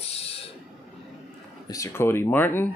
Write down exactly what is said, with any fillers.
Mister Cody Martin.